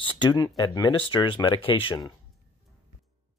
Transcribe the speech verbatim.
Student administers medication.